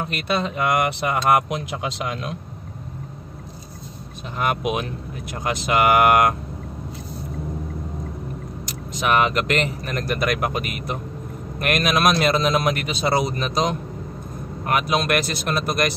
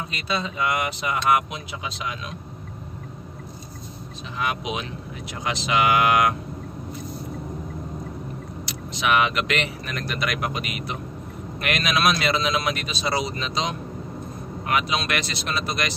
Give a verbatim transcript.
Nakita uh, sa hapon tsaka sa ano sa hapon at tsaka sa sa gabi na nagdadrive ako dito. Ngayon na naman, meron na naman dito sa road na to. Pangatlong beses ko na to guys